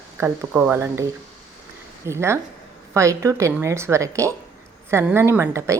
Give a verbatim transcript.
కలుపుకోవాలండి. ఇలా five to ten minutes వరకే సన్నని మంటపై